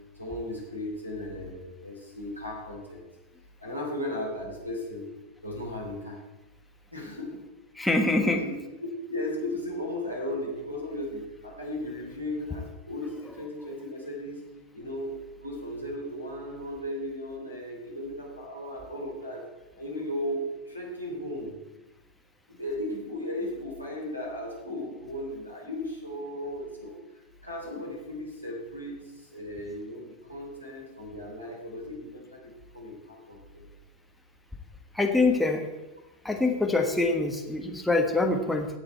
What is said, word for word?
someone who is creating uh, let's say car content. And then I figured out that this person does not have a car. Yes, it was almost ironic because obviously, how can you be reviewing cars? Always a twenty twenty Mercedes, you know, goes from zero to one hundred million uh, kilometer per hour, all of that. And you know, you're trekking home. Yeah, if people, yeah, if people find that as oh, wonder, are you sure? So, can somebody fully separate, uh, you know, the content from their life, or does it just like to become a part of them? I think uh, I think what you are saying is is right. You have a point.